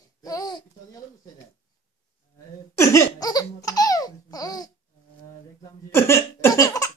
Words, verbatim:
Bir tanıyalım mı seni? Evet. Reklamcı.